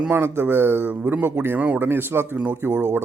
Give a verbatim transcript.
சன்மானத்தை விரும்பக்கூடியவன் உடனே இஸ்லாத்துக்கு நோக்கி ஓட